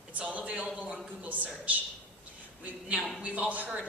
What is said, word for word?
It's all available on Google search. We, now, we've all heard